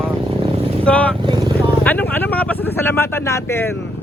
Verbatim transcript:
So, anong, anong mga pasasalamatan natin?